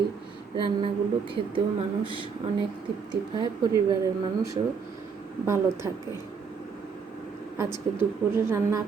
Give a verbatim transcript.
রান্নাগুলো খেতেও মানুষ অনেক তৃপ্তি পায়, পরিবারের মানুষও ভালো থাকে। আজকে দুপুরে রান্না